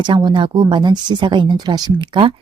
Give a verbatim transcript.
가장 원하고 많은 지지자가 있는 줄 아십니까?